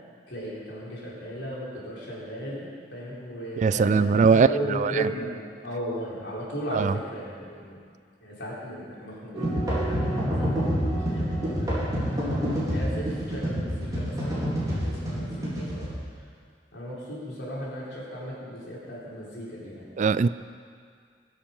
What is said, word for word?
تلاقي الكمانجة شغالة والجيتار شغال، فاهم؟ يا سلام، روقان روقان. اه والله على طول على اه. فكرة يعني. يعني ساعات ن- نروح ن- ننزل يعني نعزف نشغل مزيكا مثلا ونسمع مزيكا. فأنا مبسوط بصراحة إن أنا اكتشفت أعمل الجزئية بتاعة المزيكا دي يعني. آه،